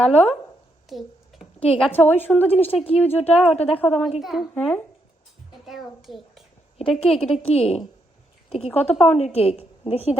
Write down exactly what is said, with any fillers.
hello cake cake আচ্ছা ওই সুন্দর জিনিসটা কি ওটা ওটা দেখাও তো আমাকে একটু হ্যাঁ এটা কেক এটা কেক এটা কি এটা কি কত পাউন্ডের কেক দেখি